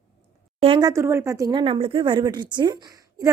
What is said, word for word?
தேங்காய் துருவல் பார்த்திங்கன்னா நம்மளுக்கு வறுபட்டுருச்சு. இதை